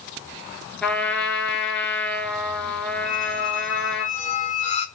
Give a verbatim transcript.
(no speech)